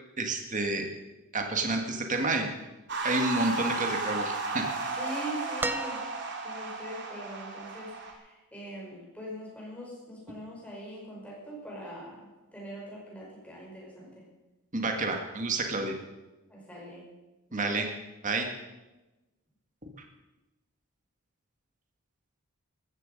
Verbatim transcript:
este, apasionante este tema y hay un montón de cosas de qué hablar. Sí, sí, estoy de acuerdo. Entonces, em, pues nos ponemos, nos ponemos ahí en contacto para tener otra plática interesante. Va que va. Me gusta, Claudia. Sale. Vale. Bye.